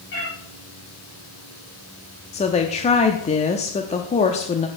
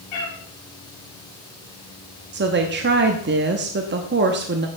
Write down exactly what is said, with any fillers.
So they tried this, but the horse would not